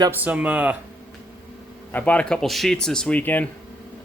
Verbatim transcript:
Up some uh I bought a couple sheets this weekend.